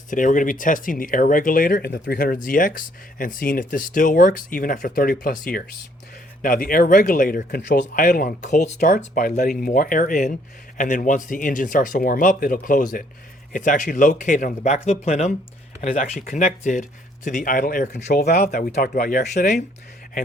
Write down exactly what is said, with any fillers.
Today we're going to be testing the air regulator in the three hundred Z X and seeing if this still works even after thirty plus years. Now the air regulator controls idle on cold starts by letting more air in, and then once the engine starts to warm up, it'll close it. It's actually located on the back of the plenum and is actually connected to the idle air control valve that we talked about yesterday.